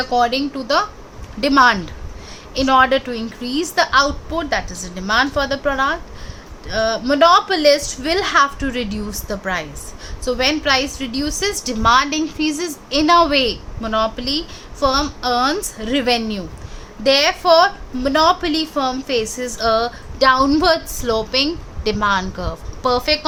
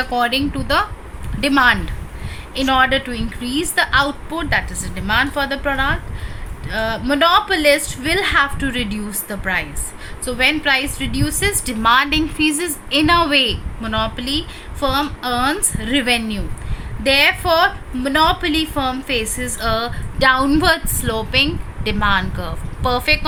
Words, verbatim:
according to the demand. In order to increase the output, that is the demand for the product, uh, monopolist will have to reduce the price. So when price reduces, demand increases. In a way, monopoly firm earns revenue. Therefore, monopoly firm faces a downward sloping demand curve. Perfect